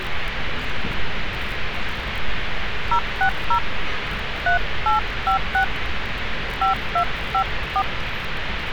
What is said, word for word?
(no speech)